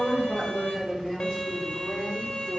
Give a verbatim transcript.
Butler had announced in the Grand